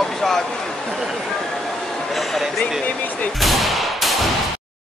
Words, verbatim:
Drink name is